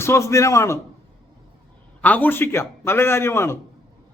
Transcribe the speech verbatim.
Christmas ദിനമാണ്, ആഘോഷിക്കാം, നല്ല കാര്യമാണ്.